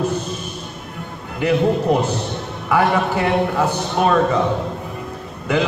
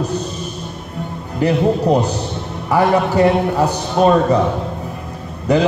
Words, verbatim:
de Jucos, Alaquen, Astorga,